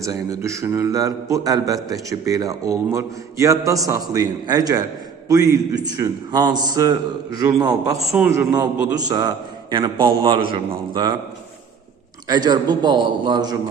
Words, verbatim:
düşünürlər. Bu əlbəttə ki, belə olmur. Yadda saxlayın, əgər bu il üçün hansı jurnal, bax son jurnal budursa, yəni ballar jurnalda, əgər bu ballar jurnal